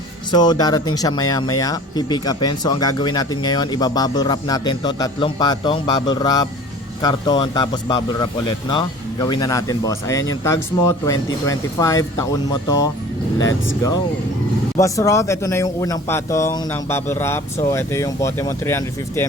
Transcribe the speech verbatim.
So darating siya maya maya, pipick upin. So ang gagawin natin ngayon, iba-bubble wrap natin to, tatlong patong, bubble wrap, karton, tapos bubble wrap ulit, no? Gawin na natin, boss. Ayan yung tags mo, twenty twenty-five, taon mo to. Let's go! Boss Rob, ito na yung unang patong ng bubble wrap. So ito yung bote mo, three hundred fifty milliliters.